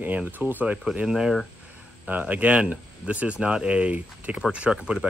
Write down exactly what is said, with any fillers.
and the tools that I put in there. Uh, again, this is not a take apart your truck and put it back